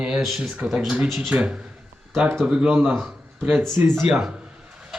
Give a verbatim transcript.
Nie jest wszystko, także widzicie, tak to wygląda precyzja